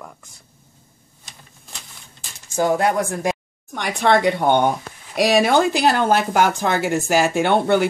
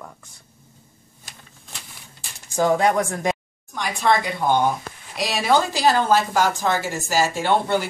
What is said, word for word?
bucks. So that wasn't bad. My Target haul. And the only thing I don't like about Target is that they don't really